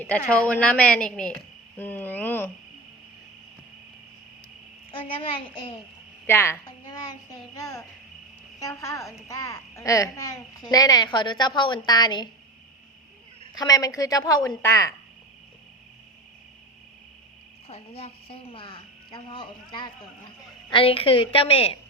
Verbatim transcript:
แต่โชว์อุลตร้าแมนอีกนี่อืมอุลตร้าแมนเองจ้ะอุลตร้าแมนเซโร่เจ้าพ่ออุลตร้าเออไหนไหนขอดูเจ้าพ่ออุลตร้านี้ทำไมมันคือเจ้าพ่ออุลตร้าขออนุญาตซื้อมาเจ้าพ่ออุลตร้าตัวนี้อันนี้คือเจ้าแม่